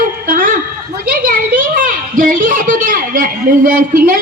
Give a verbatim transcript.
कहाँ? मुझे जल्दी है। जल्दी है तो क्या सिग्नल